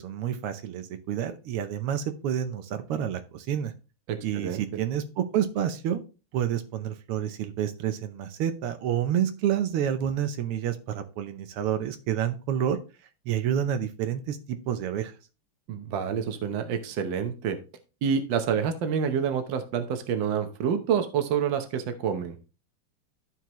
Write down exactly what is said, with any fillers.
Son muy fáciles de cuidar y además se pueden usar para la cocina. Y si Excelente. tienes poco espacio, puedes poner flores silvestres en maceta o mezclas de algunas semillas para polinizadores que dan color y ayudan a diferentes tipos de abejas. Vale, eso suena excelente. ¿Y las abejas también ayudan a otras plantas que no dan frutos o solo las que se comen?